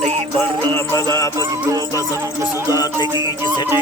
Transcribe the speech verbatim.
Ey barra bala bagi doba san kusuda tegi gisene